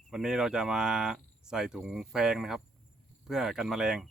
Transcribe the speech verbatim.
วันนี้เราจะมาใส่ถุงแฟงนะครับเพื่อกันแมลง